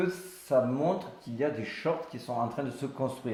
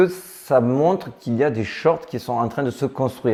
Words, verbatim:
Ça montre qu'il y a des shorts qui sont en train de se construire.